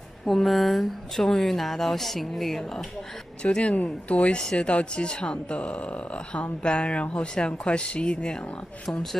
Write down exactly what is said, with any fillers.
我们终于拿到行李了，九点多一些到机场的航班，然后现在快十一点了。总之